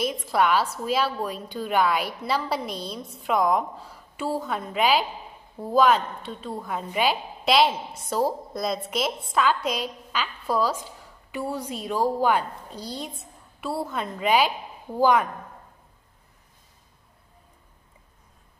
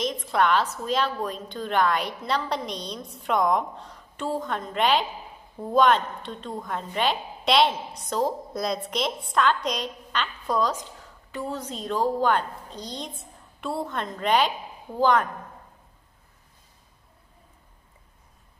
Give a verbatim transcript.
Today's class we are going to write number names from two hundred one to two hundred ten. So let's get started. At first, two hundred one is two hundred one.